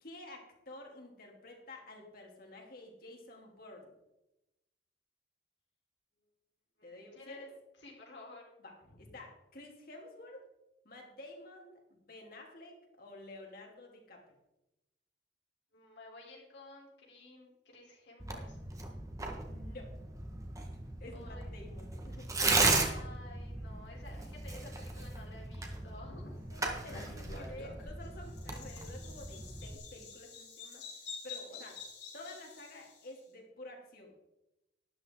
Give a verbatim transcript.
¿Qué actor interpreta al personaje Jason Bourne? ¿Te doy opciones? Sí, por favor. Va, está Chris Hemsworth, Matt Damon, Ben Affleck o Leonardo DiCaprio. Me voy a ir con Chris Hemsworth. No, es Uy. Matt Damon. Ay, no, esa, fíjate, esa película no la he visto. Entonces son alrededor como de seis películas en tema, pero, o sea, toda la saga es de pura acción.